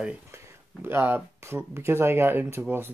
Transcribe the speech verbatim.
Uh, because I got into Wilson